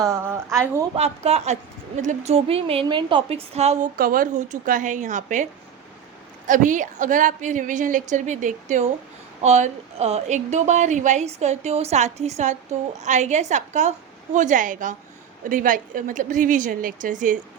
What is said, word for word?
आई uh, hope आपका मतलब जो भी मेन मेन टॉपिक्स था वो कवर हो चुका है यहाँ पे। अभी अगर आप ये रिवीजन लेक्चर भी देखते हो और uh, एक दो बार रिवाइज़ करते हो साथ ही साथ, तो आई गेस आपका हो जाएगा रिवाइज मतलब रिवीजन लेक्चर्स ये